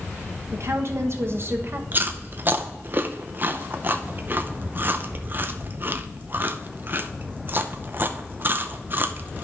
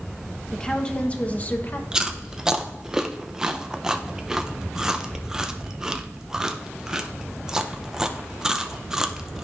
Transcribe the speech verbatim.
The countenance was a surpassing.